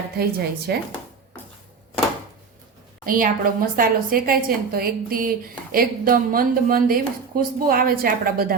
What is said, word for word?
થઈ જાય છે। અહીંયા આપણો મસાલો શેકાય છે ને તો એકદી એકદમ મંદ મંદ એવી ખુશ્બુ આવે છે આપણા બધા